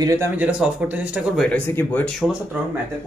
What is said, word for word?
ভিডিওতে আমি যেটা সলভ করতে চেষ্টা করবো এটা হচ্ছে কি বুয়েট ষোলো সতেরো ম্যাথের